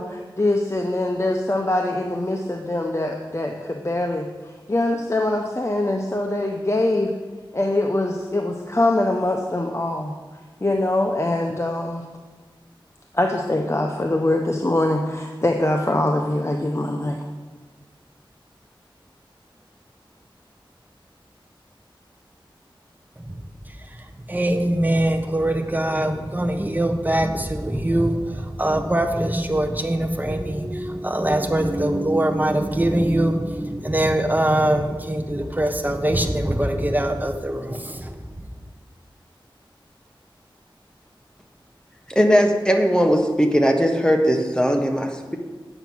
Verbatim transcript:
this, and then there's somebody in the midst of them that, that could barely, you understand what I'm saying? And so they gave, and it was it was common amongst them all, you know, and um, I just thank God for the word this morning. Thank God for all of you. I give my mic. Amen. Glory to God. We're going to yield back to you, uh, Prophetess Georgina, for any uh, last words that the Lord might have given you. And then uh, can you do the prayer of salvation? Then we're going to get out of the room. And as everyone was speaking, I just heard this song in my spirit.